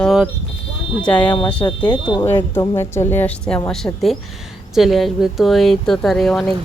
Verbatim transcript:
যায় আমার সাথে, তো একদম চলে আসছে আমার সাথে, চলে আসবে। তো এই তো তারে অনেক